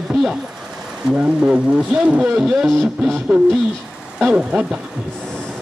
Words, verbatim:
pia yɛmmɔ Yesu Kristo di ɛwɔ hɔ da